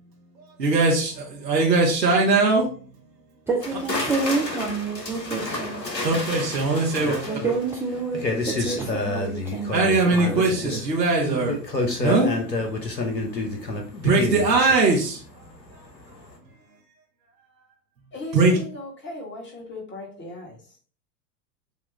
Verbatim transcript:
You guys, are you guys shy now? Don't Okay, this is uh, the. I don't have any questions. You guys are closer, huh? and uh, we're just only going to do the kind of. Break the ice. Break. Okay, why should we break the ice?